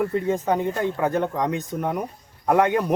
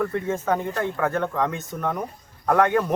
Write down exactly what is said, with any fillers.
Fit చేస్తానికి ఈ ప్రజలకు హామీ ఇస్తున్నాను. అలాగే